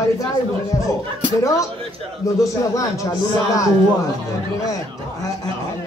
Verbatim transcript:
Però lo do sulla guancia, all'una